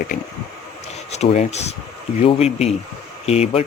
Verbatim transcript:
Students, you will be able